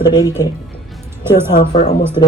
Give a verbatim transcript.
the baby came to his house for almost a day.